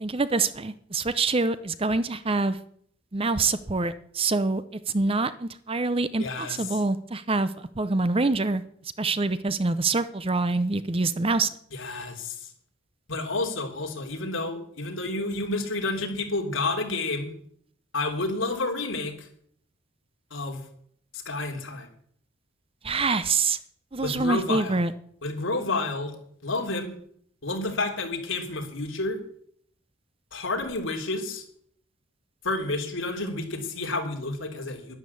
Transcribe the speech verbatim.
think of it this way. The Switch two is going to have mouse support, so it's not entirely impossible yes. to have a Pokemon Ranger, especially because, you know, the circle drawing, you could use the mouse. Yes. But also, also, even though even though you, you Mystery Dungeon people got a game, I would love a remake of Sky and Time. Yes. Well, those were my favorite. With Grovyle, love him. Love the fact that we came from a future. Part of me wishes for Mystery Dungeon we could see how we looked like as a human.